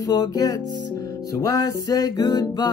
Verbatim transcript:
forgets, so I say goodbye.